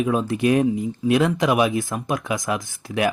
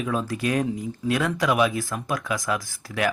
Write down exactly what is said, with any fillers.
ಗಳೊಂದಿಗೆ ನಿರಂತರವಾಗಿ ಸಂಪರ್ಕ ಸಾಧಿಸುತ್ತಿದೆ.